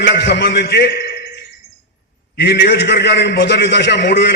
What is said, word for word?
సంబంధించి ఈ నియోజకవర్గానికి మొదటి దశ మూడు